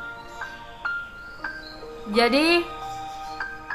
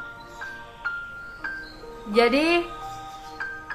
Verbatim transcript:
Jadi